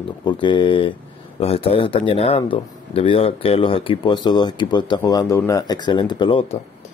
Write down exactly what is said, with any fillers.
porque los estadios se están llenando debido a que los equipos, estos dos equipos están jugando una excelente pelota.